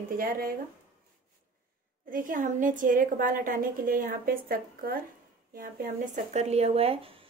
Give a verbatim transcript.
इंतज़ार रहेगा। तो देखिए हमने चेहरे का बाल हटाने के लिए यहाँ पे शक्कर यहाँ पे हमने शक्कर लिया हुआ है